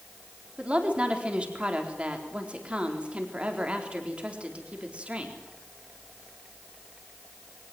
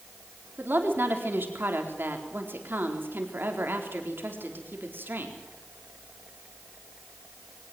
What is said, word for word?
But love is not a finished product that, once it comes, can forever after be trusted to keep its strength.